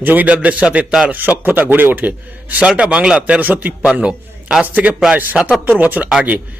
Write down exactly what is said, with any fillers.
জমিদারদের সাথে তার সখ্যতা গড়ে ওঠে। সালটা বাংলা তেরোশো তিপ্পান্ন, আজ থেকে প্রায় সাতাত্তর বছর আগে